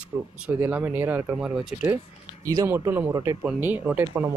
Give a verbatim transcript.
Screw. So இது எல்லாமே நேராக இருக்கிற மாதிரி வச்சுட்டு இதை மட்டும் நம்ம ரொட்டேட் பண்ணி ரொட்டேட் பண்ண